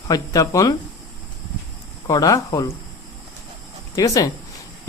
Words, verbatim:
সত্যাপন করা হল। ঠিক আছে,